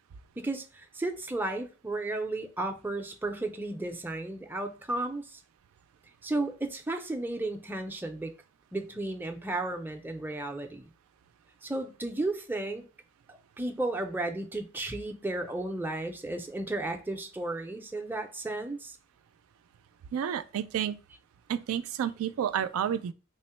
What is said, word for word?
Because since life rarely offers perfectly designed outcomes, so it's fascinating tension bec- between empowerment and reality. So, do you think people are ready to treat their own lives as interactive stories in that sense? Yeah, I think I think some people are already